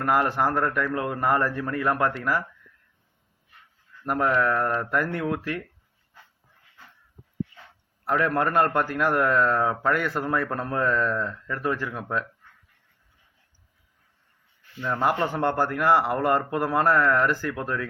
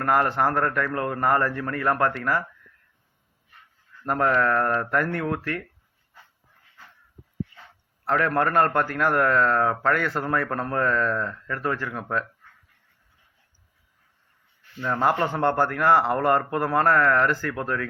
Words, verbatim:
நாலு சாயந்தரம் டைமில் ஒரு நாலு அஞ்சு மணிக்கெலாம் பார்த்தீங்கன்னா நம்ம தண்ணி ஊற்றி அப்படியே மறுநாள் பார்த்திங்கன்னா அதை பழைய சதமாக இப்போ நம்ம எடுத்து வச்சுருக்கோம். இப்போ இந்த மாப்பிள்ளை சம்பா பார்த்திங்கன்னா அவ்வளோ அற்புதமான அரிசி பொறுத்த வரைக்கும்